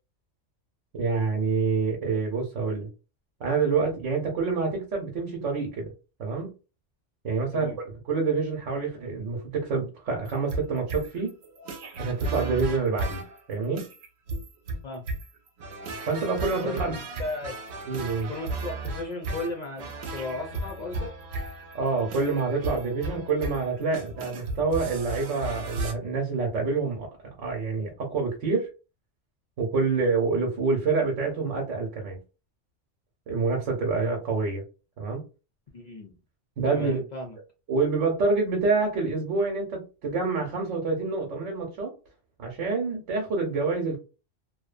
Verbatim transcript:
يعني آه، بص اقول لك. انا دلوقتي يعني انت كل ما هتكسب بتمشي طريق كده، تمام؟ يعني مثلا مم. كل كل ديفيجن حوالي خ- المفروض تكسب خ- خمس ست ماتشات فيه عشان تطلع الديفيجن اللي بعديه، فاهمني؟ فاهم. فانت بقى كل ما كل ما تصعد. انت مم. كل ما تطلع ديفيجن كل ما تبقى اصعب قصدك. اه كل ما هتطلع ديفيجن كل ما هتلاقي مستوى اللعيبه اللي- الناس اللي هتقابلهم آه، يعني اقوى بكتير، وكل والف- والفرق بتاعتهم اتقل كمان، المنافسه بتبقى قويه، تمام؟ مم. ده تمام، بي... فاهمك. وبيبقى التارجت بتاعك الاسبوعي ان انت تجمع خمسة وثلاثين نقطه من الماتشات عشان تاخد الجوائز